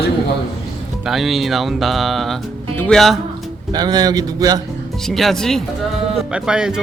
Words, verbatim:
가지고 가요. 라윤이 나온다. 누구야? 라윤아 여기 누구야? 신기하지? 빠이빠이 해줘.